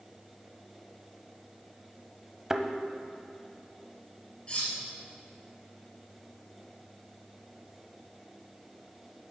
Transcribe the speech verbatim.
(no speech)